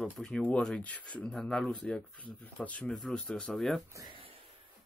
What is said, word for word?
później ułożyć na, na lustro, jak patrzymy w lustro sobie.